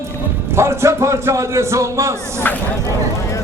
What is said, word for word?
Parça parça adres olmaz.